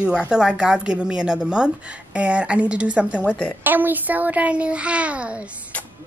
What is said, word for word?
I feel like God's given me another month and I need to do something with it. And we sold our new house.